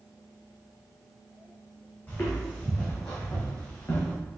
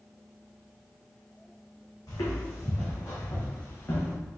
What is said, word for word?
(no speech)